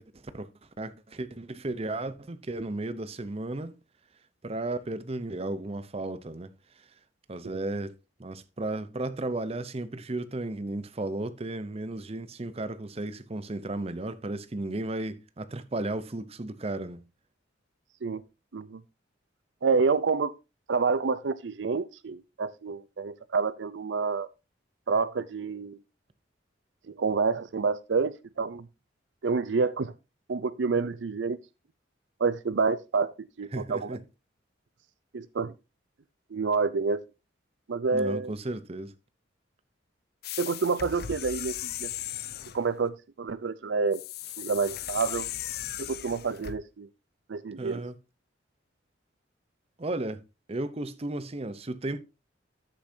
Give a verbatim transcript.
trocar aquele feriado que é no meio da semana para perder alguma falta, né? Mas é, mas para para trabalhar assim, eu prefiro também, que nem tu falou, ter menos gente, sim, o cara consegue se concentrar melhor, parece que ninguém vai atrapalhar o fluxo do cara, né? Sim. Uhum. É, eu como trabalho com bastante gente, assim, a gente acaba tendo uma troca de, de conversa assim bastante, então ter um dia com um pouquinho menos de gente vai ser mais fácil de colocar algumas questões em ordem, assim. Mas Não, é. com certeza. Você costuma fazer o quê daí nesses dias? Você comentou que se porventura tiver um dia mais estável, o que você costuma fazer nesse, nesses dias? É, olha, eu costumo assim, ó, se o tempo